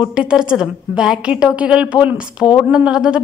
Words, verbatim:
പൊട്ടിത്തെറിച്ചതും വാക്കി ടോക്കികൾ പോലും സ്ഫോടനം നടന്നത്